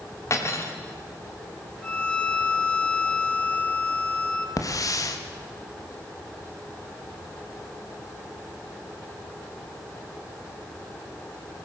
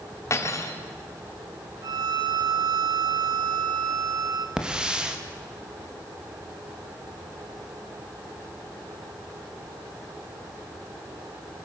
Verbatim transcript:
(no speech)